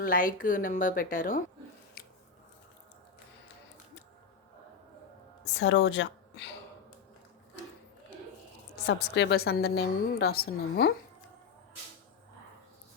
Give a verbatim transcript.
Like number పెట్టారు. Saroja subscribers అందరి name రాస్తున్నాము.